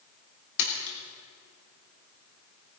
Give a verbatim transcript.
(no speech)